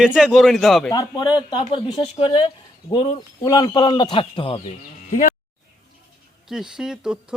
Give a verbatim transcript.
বেচে গরু নিতে হবে। তারপরে তারপর বিশেষ করে গরুর উলান পালানটা থাকতে হবে। ঠিক আছে, কৃষি তথ্য